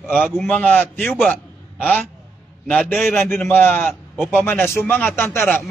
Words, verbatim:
Agong mga tiyuba, ha? Na dayran din mga upama na sumanga tantara